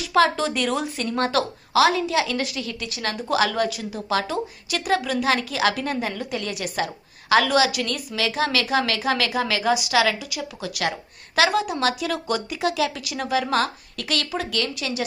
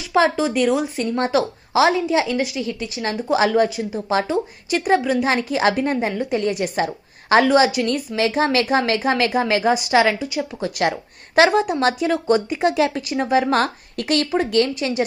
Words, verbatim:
Pushpa two the rule సినిమాతో all India industry hit ఇచ్చినందుకు అల్లు అర్జున్ తో పాటు చిత్ర బృందానికి అభినందనలు తెలియజేశారు. Allu Arjun is mega mega mega mega mega star అంటూ చెప్పుకొచ్చారు. తర్వాత మధ్యలో కొద్దిగా గ్యాప్ ఇచ్చిన వర్మ ఇక ఇప్పుడు గేమ్ చేంజర్